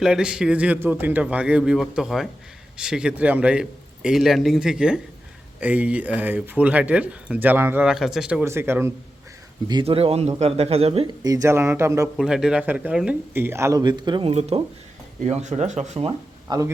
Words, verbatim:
ফ্লাইটের সিঁড়ি যেহেতু তিনটা ভাগে বিভক্ত হয়, সেক্ষেত্রে আমরা এই ল্যান্ডিং থেকে এই ফুল হাইটের জ্বালানাটা রাখার চেষ্টা করেছি, কারণ ভিতরে অন্ধকার দেখা যাবে। এই জ্বালানাটা আমরা ফুল হাইটে রাখার কারণে এই আলো ভেদ করে মূলত এই অংশটা সবসময় আলোকিত